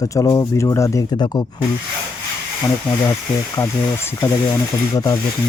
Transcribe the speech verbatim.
তো চলো ভিডিওটা দেখতে থাকো ফুল, অনেক মজা আসবে, কাজও শেখা যাবে, অনেক অভিজ্ঞতা আসবে।